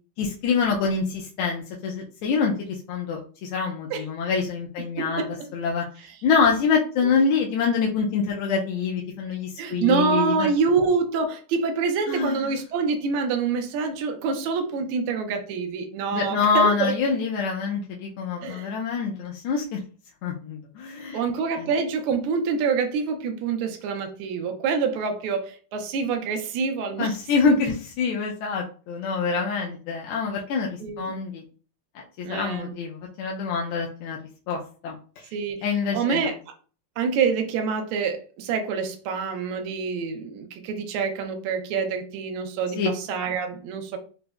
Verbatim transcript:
ti scrivono con insistenza, cioè se se io non ti rispondo ci sarà un motivo, magari sono impegnata, sto lava no, si mettono lì, ti mandano i punti interrogativi, ti fanno gli squilli, ti No, fan aiuto! Tipo hai presente quando non rispondi e ti mandano un messaggio con solo punti interrogativi? V No, no, no, quello io lì veramente dico: "Ma ma veramente? Ma stiamo scherzando?" O ancora Eh. peggio con punto interrogativo più punto esclamativo. Quello è proprio passivo aggressivo al Passivo massimo. aggressivo, esatto. No, veramente. "Ah, ma perché non Sì. rispondi?" Eh, ci sarà un Eh. motivo. Fatti una domanda, datti una risposta. Sì, E o invece me a anche le chiamate, sai quelle spam di che che ti cercano per chiederti, non so, di Sì. passare a non so